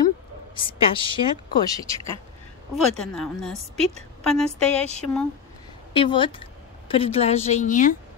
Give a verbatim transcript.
Спящая кошечка. Вот она у нас спит по-настоящему. И вот предложение